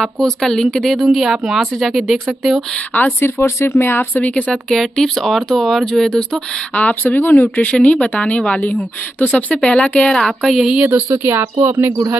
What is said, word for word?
आपको उसका लिंक दे दूंगी, आप वहां से जाके देख सकते हो। आज सिर्फ और सिर्फ मैं आप सभी के साथ केयर टिप्स और तो और जो है दोस्तों आप सभी को न्यूट्रिशन ही बताने वाली हूँ। तो सबसे पहला केयर आपका यही है दोस्तों कि आपको अपने गुड़हल